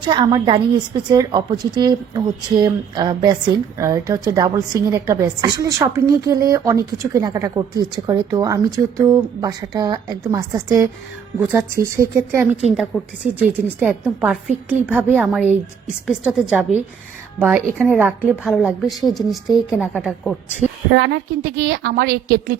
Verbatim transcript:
আমার ডাইনিং স্পেসের অপোজিটে হচ্ছে বেসিন, এটা হচ্ছে ডাবল সিংয়ের একটা বেসিন। আসলে শপিং এ গেলে অনেক কিছু কেনাকাটা করতে ইচ্ছে করে, তো আমি যেহেতু বাসাটা একদম আস্তে আস্তে গোছাচ্ছি, সেই ক্ষেত্রে আমি চিন্তা করতেছি যে জিনিসটা একদম পারফেক্টলি ভাবে আমার এই স্পেসটাতে যাবে বা এখানে রাখলে ভালো লাগবে, সেই জিনিসটাই কেনাকাটা করছি। রান্নার কিনতে গিয়ে আমার এই কেটলিটা